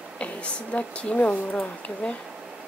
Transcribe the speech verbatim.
É esse daqui, meu amor, ó. Quer ver?